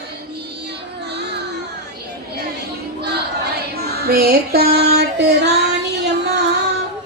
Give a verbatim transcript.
வேர்காட்டு ராணியம்மா